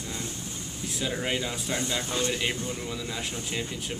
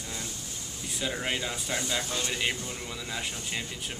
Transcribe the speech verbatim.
You said it right, uh, starting back all the way to April when we won the national championship.